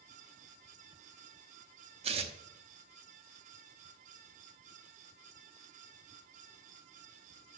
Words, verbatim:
(no speech)